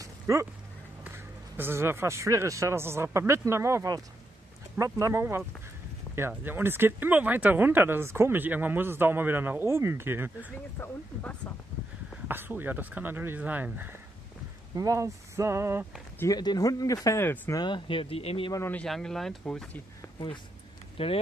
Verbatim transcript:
Das ist ja fast schwierig, ja, das ist mitten im Urwald. Mitten im Urwald. Ja, und es geht immer weiter runter, das ist komisch. Irgendwann muss es da auch mal wieder nach oben gehen. Deswegen ist da unten Wasser. Ach so, ja, das kann natürlich sein. Wasser. Die, den Hunden gefällt's, ne? Hier, die Amy immer noch nicht angeleint. Wo ist die? Wo ist der?